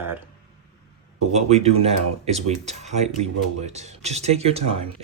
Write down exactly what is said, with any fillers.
But what we do now is we tightly roll it. Just take your time.